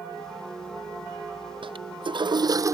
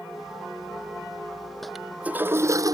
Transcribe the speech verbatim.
(no speech)